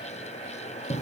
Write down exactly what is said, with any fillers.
(no speech)